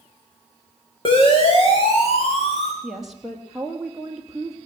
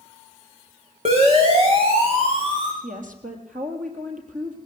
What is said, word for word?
Yes, but how are we going to prove